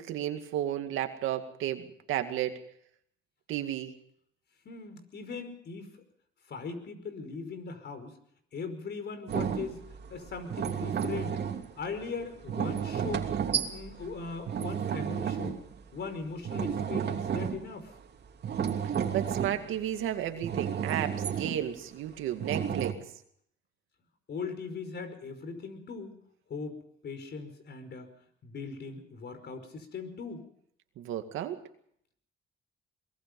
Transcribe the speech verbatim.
screen, phone, laptop, tab- tablet, T V. Hmm, even if five people live in the house, everyone watches uh, something different. Earlier, one show, mm, uh, one family show, one emotional experience, that enough. But smart T Vs have everything: apps, games, YouTube, Netflix. Old T Vs had everything too: hope, patience, and a built in workout system too. Workout?